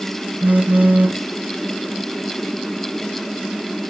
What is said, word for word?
(no speech)